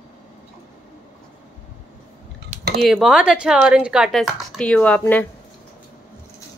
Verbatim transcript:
ये बहुत अच्छा ऑरेंज काटा टी हो आपने।